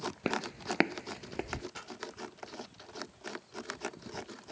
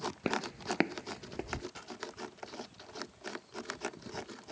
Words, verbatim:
(no speech)